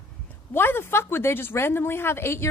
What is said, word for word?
Why the fuck would they just randomly have eight-year